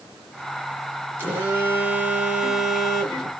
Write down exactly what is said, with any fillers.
(no speech)